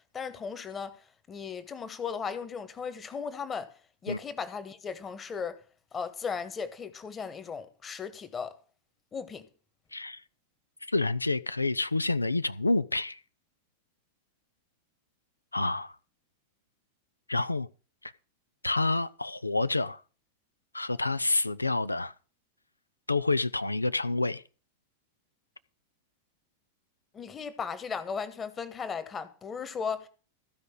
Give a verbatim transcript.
但是同时呢，你这么说的话，用这种称谓去称呼他们，也可以把它理解成是呃自然界可以出现的一种实体的物品。自然界可以出现的一种物品啊，然后它活着和它死掉的都会是同一个称谓。你可以把这两个完全分开来看，不是说